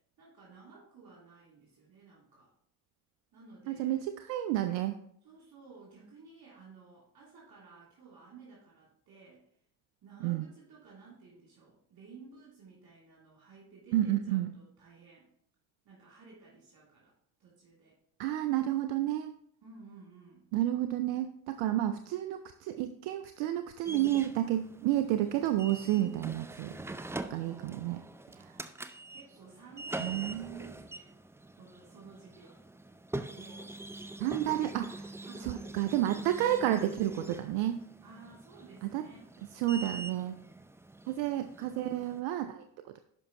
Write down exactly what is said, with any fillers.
なんか長くはないんですよね、なんか。なのあ、じゃあで、短いんだね。そうそう、逆にあの朝から今日は雨だからって長うん。靴とかなんて言うんでしょう、レインブーツみたいなのを履いて出うんうんうてっちゃうん。と大変。なんか晴れたりしちゃうから途中で。ああ、なるほどね。うんうんうん。なるほどね。だからまあ普通の靴、一見普通の靴に見えたけ、見えてるけど防水みたいなやつだからいいかもね。結構サンダルが必要ですね。このその時期は。サンダル、あ、そっか。でもあったかいからできることだね。ああ、そうであだ、すね。そうだよね。風、風はないってこと。